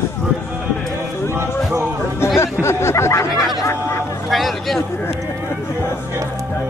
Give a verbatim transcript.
I got it. Try it again.